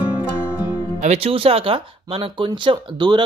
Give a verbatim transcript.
అవి చూసాక మనం కొంచెం దూరం